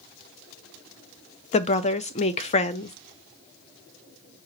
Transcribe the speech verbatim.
The brothers make friends.